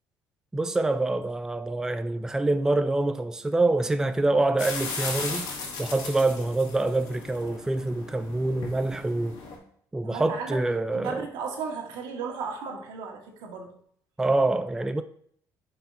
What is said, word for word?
بص انا ب... ب... ب... يعني بخلي النار اللي هو متوسطه واسيبها كده واقعد اقلب فيها برضه. واحط بقى البهارات بقى بابريكا وفلفل وكمون وملح و... اه انت وبحط عندك اه البابريكا اصلا هتخلي لونها احمر وحلو على فكره برضه. آه، يعني